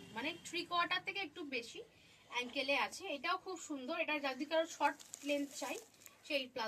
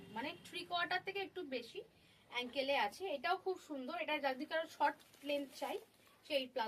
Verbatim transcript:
মানে three quarter থেকে একটু বেশি অ্যাঙ্কেলে আছে। এটাও খুব সুন্দর, এটা যদি কারো শর্ট লেন্থ চাই সেই প্লাজো